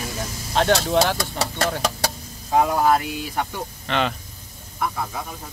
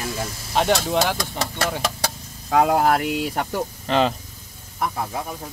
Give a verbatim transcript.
kan. Ada dua ratus nah telurnya. Kalau hari Sabtu? Ah. Ah kagak kalau Sabtu.